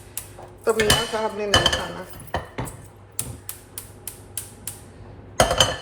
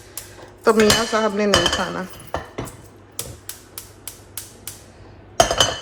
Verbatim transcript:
Tominya sarap din sana.